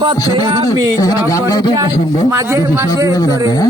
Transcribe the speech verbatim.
পথে আমি যখন যাই মাঝে মাঝে ধরে